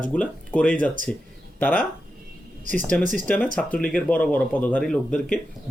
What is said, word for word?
কাজগুলো করেই যাচ্ছে। তারা সিস্টেমে সিস্টেমে ছাত্রলীগের বড় বড় পদধারী লোকদেরকে